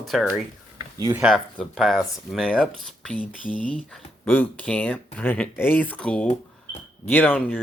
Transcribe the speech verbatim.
military, you have to pass M E P S, P T, boot camp, A school, get on your